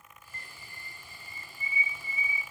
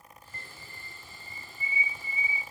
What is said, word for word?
(no speech)